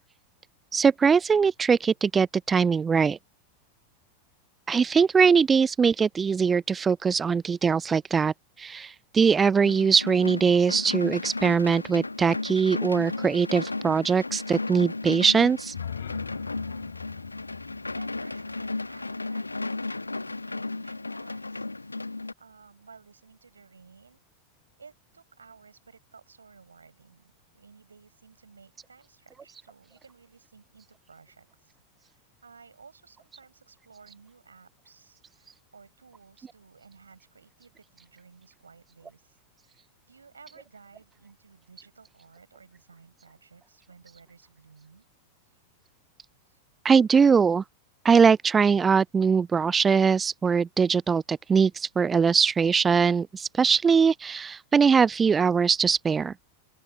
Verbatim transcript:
Surprisingly tricky to get the timing right. I think rainy days make it easier to focus on details like that. Do you ever use rainy days to experiment with techie or creative projects that need patience? Um, while listening to the rain, it took hours, but it felt so rewarding. Rainy days seem to make time stretch so you can really sink into projects. I also sometimes explore new apps or tools to enhance creativity during these quiet days. Do you ever dive into digital art or design projects when the weather's gloomy? I do. I like trying out new brushes or digital techniques for illustration, especially when I have few hours to spare.